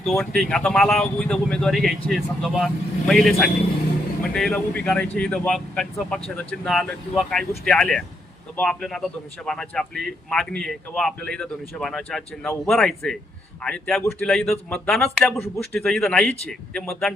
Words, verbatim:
दोन टिंग आता मला इथं उमेदवारी घ्यायची आहे समजा बा महिलेसाठी मंडळीला उभी करायची इथं बा त्यांचं पक्षाचं चिन्ह आलं किंवा काही गोष्टी आल्या तर बा आपल्याला आता धनुष्यबाणाची आपली मागणी आहे किंवा आपल्याला इथं धनुष्यबाणाच्या चिन्ह उभं राहायचंय आणि त्या गोष्टीला इथं मतदानच त्या गोष्टीचं इथं नाहीच आहे ते मतदान